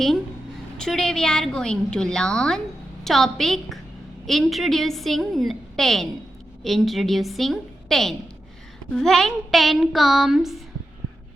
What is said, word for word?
Today we are going to learn topic introducing ten. Introducing ten. When ten comes,